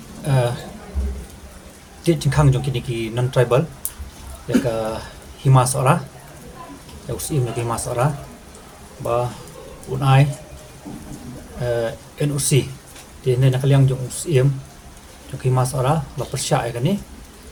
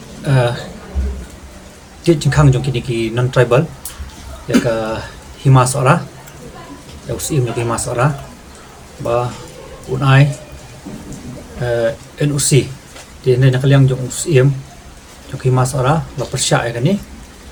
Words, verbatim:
je jingkhang jong kini ki non tribal yak himasara yak usim jong himasara ba unai N O C di ne nakaliang jong usim jong himasara ba persya kan ni